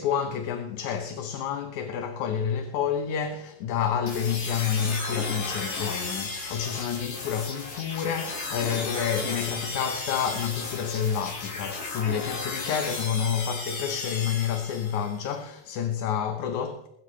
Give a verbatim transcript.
può anche pian- cioè si possono anche preraccogliere le foglie da alberi che hanno addirittura più di cento anni, o ci sono addirittura culture eh, dove viene praticata una cultura selvatica, quindi le piante di tè vengono fatte crescere in maniera selvaggia, senza prodotti